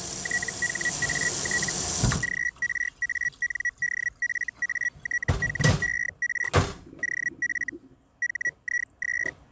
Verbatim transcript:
(no speech)